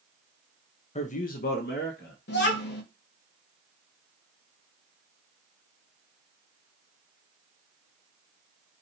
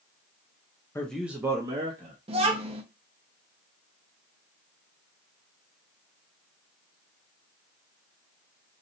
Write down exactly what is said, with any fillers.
Her views about America.